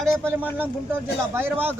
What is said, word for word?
తాడేపల్లి మండలం గుంటూరు జిల్లా భైరవ